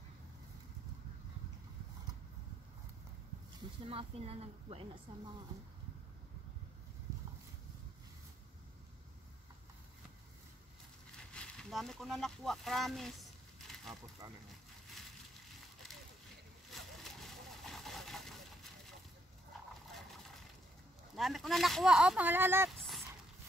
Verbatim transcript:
Mas na mga fin lang nagkuwain na sa mga ano. Dami ko na nakuha, promise. Tapos ano na. Dami ko na nakuha, oh, mga lalats.